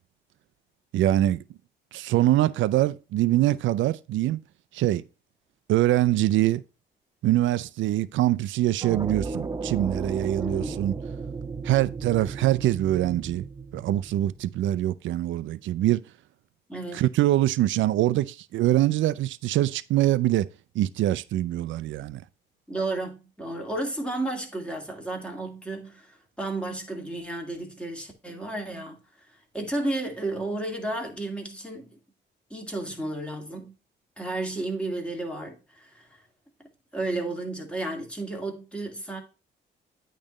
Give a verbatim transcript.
Yani sonuna kadar, dibine kadar diyeyim, şey, öğrenciliği, üniversiteyi, kampüsü yaşayabiliyorsun. Çimlere yayılıyorsun. Her taraf, herkes bir öğrenci. Ve abuk subuk tipler yok yani oradaki. Bir Evet. kültür oluşmuş. Yani oradaki öğrenciler hiç dışarı çıkmaya bile ihtiyaç duymuyorlar yani. Doğru, doğru. Orası bambaşka güzel. Zaten ODTÜ bambaşka bir dünya dedikleri şey var ya. E tabii e, oraya da girmek için iyi çalışmaları lazım. Her şeyin bir bedeli var. Öyle olunca da yani çünkü ODTÜ